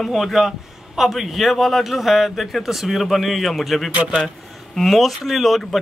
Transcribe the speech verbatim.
हो गया। अब ये वाला जो है देखिए तस्वीर बनी, या मुझे भी पता है मोस्टली लोग